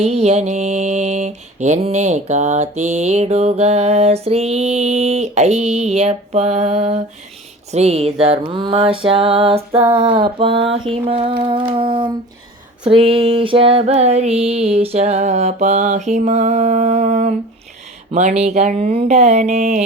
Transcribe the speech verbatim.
അയ്യനെ എന്നെ കാത്തിടുക ശ്രീ അയ്യപ്പ. ശ്രീധർമ്മശാസ്താ പാഹി മാം, ശ്രീ ശബരീശ പാഹി മാം. മണികണ്ഠനെ